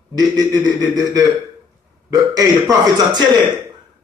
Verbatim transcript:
the the the the the, the, the, the hey, the prophets are telling